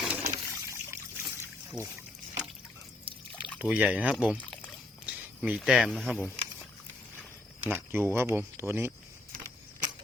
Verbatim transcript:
โอ้ตัวใหญ่นะครับผมมีแต้มนะครับผมหนักอยู่ครับผมตัวนี้